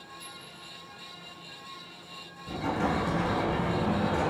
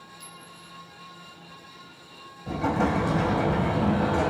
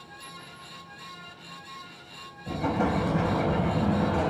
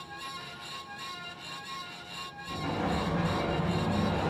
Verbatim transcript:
(no speech)